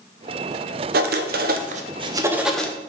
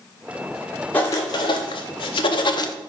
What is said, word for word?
(no speech)